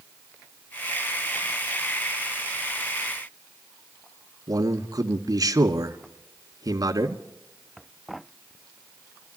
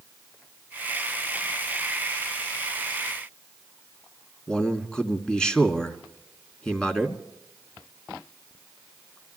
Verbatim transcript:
One couldn't be sure, he muttered.